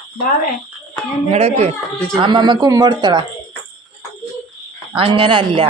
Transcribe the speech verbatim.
ഇങ്ങടക്ക് അമ്മമ്മക്ക് ഉമ്മ കൊടുത്തളാ. അങ്ങനല്ല,